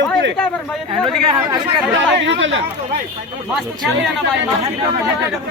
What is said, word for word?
ভাই